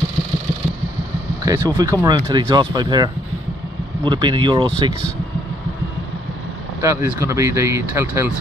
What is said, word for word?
Okay, so if we come around to the exhaust pipe here, would have been a Euro six. That is going to be the telltale